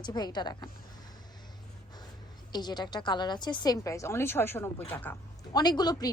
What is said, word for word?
আচ্ছা ভাই এটা দেখেন, এই যেটা একটা কালার আছে, সেম প্রাইস অনলি ছয়শো নব্বই টাকা। অনেকগুলো প্রিন্ট